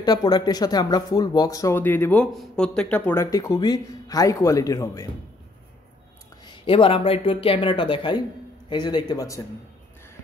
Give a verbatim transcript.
একটা প্রোডাক্টের সাথে আমরা ফুল বক্স সহ দিয়ে দিব। প্রত্যেকটা প্রোডাক্টই খুবই হাই কোয়ালিটির হবে। এবার আমরা একটু ক্যামেরাটা দেখাই। এই যে দেখতে পাচ্ছেন